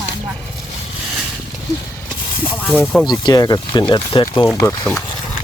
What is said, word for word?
มันความสิแก่ก็เป็นแอทแทคโนเบิร์ดครับ